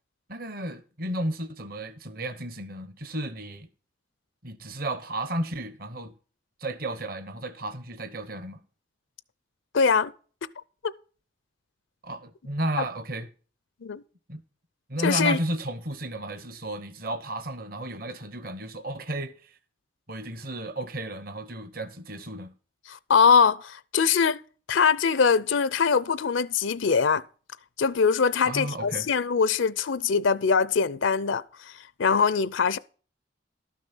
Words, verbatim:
那个运动是怎么怎么样进行的呢？就是你你只是要爬上去，然后再掉下来，然后再爬上去，再掉下来吗？对呀，哦，那 OK，嗯，嗯，那那那就就是是重复性的吗？还是说你只要爬上了，然后有那个成就感，就说 OK，我已经是 OK 了，然后就这样子结束的？哦，就是它这个就是它有不同的级别呀，就比如说它这啊条，OK，线路是初级的比较简单的，然后你爬上。